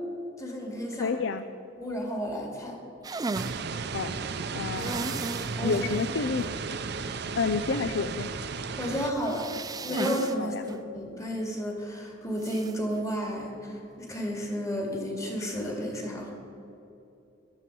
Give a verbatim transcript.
就是你可以想。可以啊。然后我来猜。嗯。好。啊。有什么顺序？呃，你先还是我先？我先好了。没有什么呀。可以是如今中外，可以是已经去世的，可以是还有。